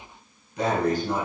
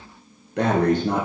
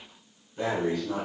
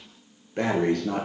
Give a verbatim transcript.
batteries not